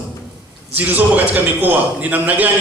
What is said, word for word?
zilizopo katika mikoa ni namna gani